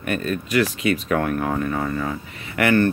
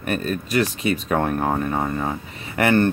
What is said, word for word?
It just keeps going on and on and on. And